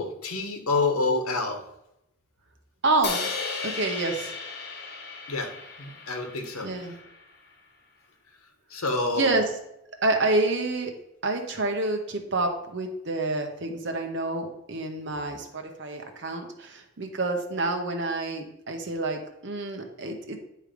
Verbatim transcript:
T O O L. Oh, okay, yes. Yeah, I would think so. Yeah. So, Yes, I I I try to keep up with the things that I know in my Spotify account, because now when I I say like, mm, it it